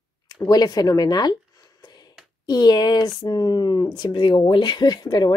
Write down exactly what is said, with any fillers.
Huele fenomenal y es, mmm, siempre digo huele, pero bueno.